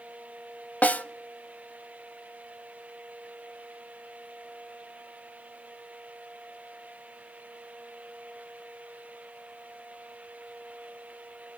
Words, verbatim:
(no speech)